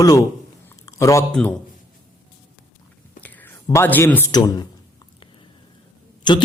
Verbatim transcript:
হলো রত্ন বা জেমস্টোন।